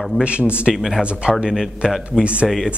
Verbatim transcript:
Our mission statement has a part in it that we say it's